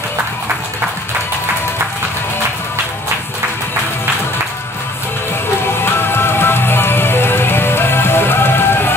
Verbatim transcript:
(no speech)